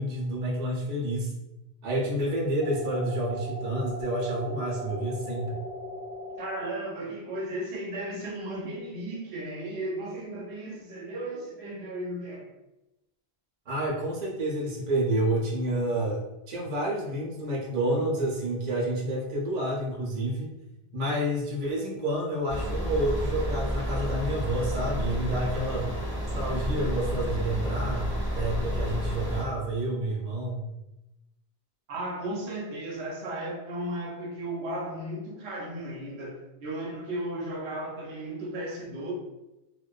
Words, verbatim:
de- do McLanche Feliz. Aí eu tinha um D V D da história dos Jovens Titãs, eu achava o máximo, eu via sempre. Caramba, que coisa! Esse aí deve ser uma relíquia, hein? E você ainda tem esse C D ou ele se perdeu aí no tempo? Ah, com certeza ele se perdeu. Eu tinha, tinha vários brindes do McDonald's, assim, que a gente deve ter doado, inclusive. Mas de vez em quando eu acho um ou outro jogados na casa da minha avó, sabe? E me dá aquela nostalgia gostosa de lembrar da época que a gente jogava, eu, meu irmão. Ah, com certeza. Essa época é uma época que eu guardo muito carinho ainda. Eu lembro que eu jogava também muito P S dois.